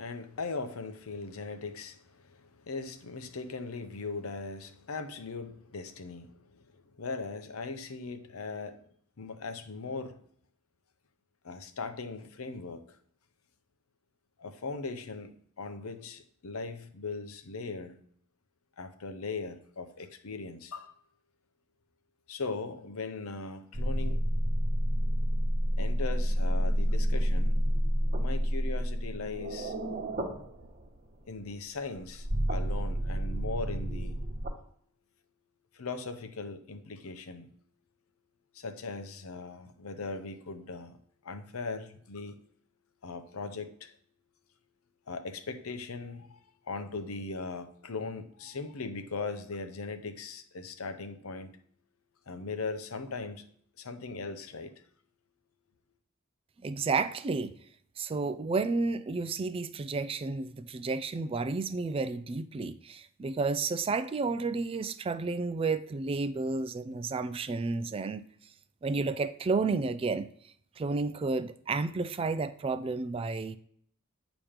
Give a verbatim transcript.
And I often feel genetics is mistakenly viewed as absolute destiny, whereas I see it uh, m- as more a starting framework, a foundation on which life builds layer after layer of experience. So, when uh, cloning enters uh, the discussion, my curiosity lies in the science alone and more in the philosophical implication, such as uh, whether we could uh, unfairly uh, project uh, expectation onto the uh, clone simply because their genetics uh, starting point uh, mirrors sometimes something else, right? Exactly. So when you see these projections, the projection worries me very deeply because society already is struggling with labels and assumptions. And when you look at cloning again, cloning could amplify that problem by